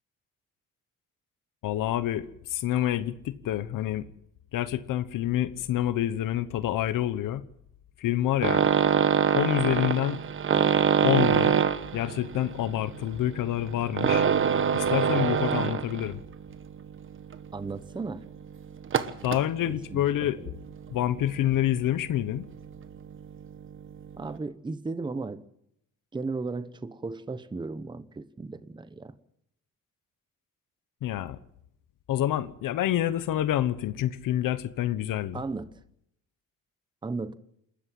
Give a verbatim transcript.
Vallahi abi sinemaya gittik de hani gerçekten filmi sinemada izlemenin tadı ayrı oluyor. Film var ya on üzerinden ondu. Gerçekten abartıldığı kadar varmış. İstersen bir ufak anlatabilirim. Anlatsana. Daha önce hiç böyle vampir filmleri izlemiş miydin? Abi izledim ama genel olarak çok hoşlaşmıyorum vampir filmlerinden ya. Ya o zaman ya ben yine de sana bir anlatayım. Çünkü film gerçekten güzeldi. Anlat. Anlat.